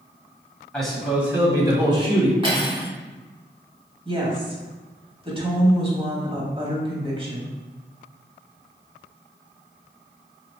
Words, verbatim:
I suppose he'll be the whole shooting. Yes. The tone was one of utter conviction.